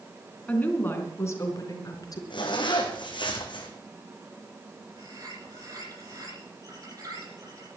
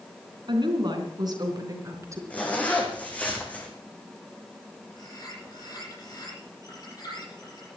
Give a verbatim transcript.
A new life was opening up to me.